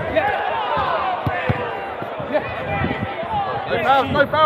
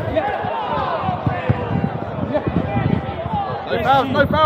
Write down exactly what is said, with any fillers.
No fouls, no fouls.